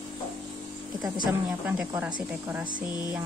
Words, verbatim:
kita bisa menyiapkan dekorasi-dekorasi yang